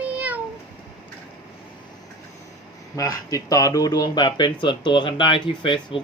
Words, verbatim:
มาติดต่อดูดวงแบบเป็นส่วนตัวกันได้ที่ Facebook